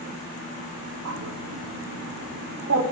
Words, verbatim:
(no speech)